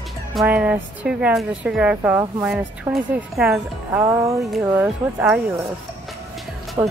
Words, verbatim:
minus two grams of sugar alcohol, minus twenty-six grams allulose. What's allulose?